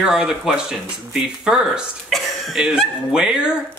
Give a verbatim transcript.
Here are the questions. The first is, where